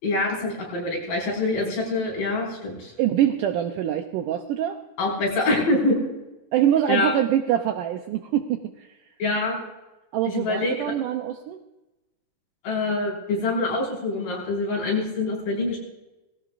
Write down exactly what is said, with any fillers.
Ja, das habe ich auch grad überlegt, weil ich hatte nämlich also, ich hatte ja, stimmt. Im Winter dann vielleicht. Wo warst du da? Auch besser. Ich muss einfach Ja. im Winter verreisen. Ja, Aber ich wo warst du überlege da im grad. Nahen Osten? Äh, wir haben 'ne Autotour gemacht. Also, wir waren eigentlich sind aus Berlin gest